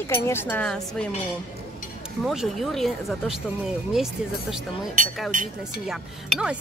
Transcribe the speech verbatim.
И, конечно, своему мужу Юре за то, что мы вместе, за то, что мы такая удивительная семья. Ну, а